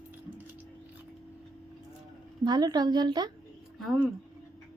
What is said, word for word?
ভালো টক ঝালটা। হুম